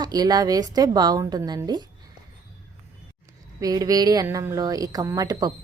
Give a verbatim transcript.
ఇలా వేస్తే బాగుంటుందండి. వేడి వేడి అన్నంలో ఈ కమ్మటి పప్పు